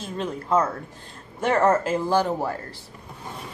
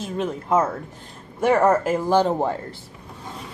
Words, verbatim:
really hard. There are a lot of wires.